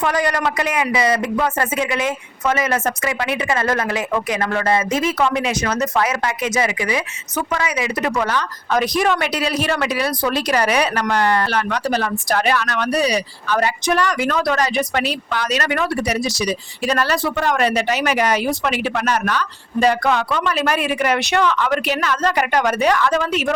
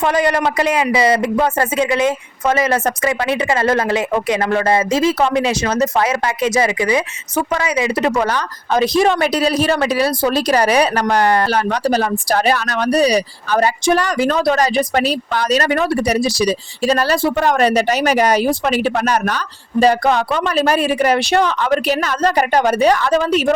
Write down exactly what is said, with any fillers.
Follow yellow மக்களே and big pass ரசிகர்களே, follow yellow subscribe பண்ணிட்டு இருக்க நல்லவங்களே. ஓகே, நம்மளோட திவி காம்பினேஷன் வந்து ஃபயர் பேக்கேஜா இருக்குது. சூப்பரா இதை எடுத்துட்டு போலாம். அவர் ஹீரோ மெட்டீரியல் ஹீரோ மெட்டீரியல் சொல்லிக்கிறாரு நம்ம வாத்துமெல்லாம் ஸ்டார். ஆனா வந்து அவர் ஆக்சுவலா வினோதோட அட்ஜஸ்ட் பண்ணி ஏன்னா வினோதுக்கு தெரிஞ்சிருச்சு இதை நல்லா சூப்பரா அவர் இந்த டைமை யூஸ் பண்ணிக்கிட்டு பண்ணாருன்னா இந்த கோமாளி மாதிரி இருக்கிற விஷயம் அவருக்கு என்ன அதுதான் கரெக்டா வருது. அதை வந்து இவர்